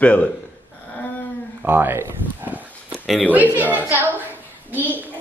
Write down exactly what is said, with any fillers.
Spill it. Um, Alright. Anyways, guys. Go get